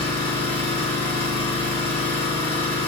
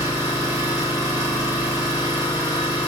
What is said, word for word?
(no speech)